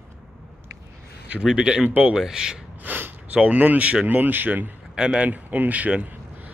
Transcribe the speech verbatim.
Should we be getting bullish? So Nunchen, Munchen, M N Unchen.